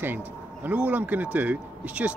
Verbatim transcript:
And all I'm going to do is just